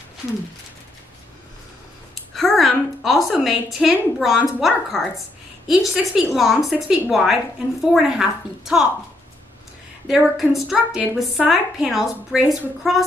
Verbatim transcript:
Hmm. Hurram also made ten bronze water carts, each six feet long, six feet wide, and four and a half feet tall. They were constructed with side panels braced with cross